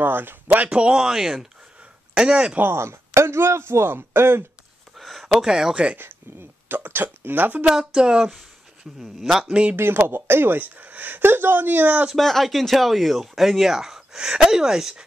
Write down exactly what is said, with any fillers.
on. White Lion, and Napalm, and Drifloon, and okay, okay, enough about the not me being purple. Anyways, this is all the announcement I can tell you, and yeah. Anyways,